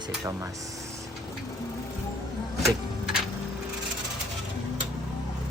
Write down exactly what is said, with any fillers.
Si Tomas. Sik.